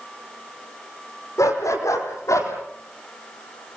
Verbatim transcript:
(no speech)